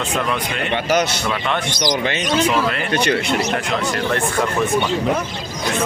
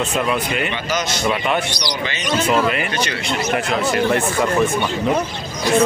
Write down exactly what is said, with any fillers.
سبعة وسبعين أربعطاش خمسة وأربعين خمسة وأربعين ثلاثة وعشرين. الله يسخر خويا اسمه محمد.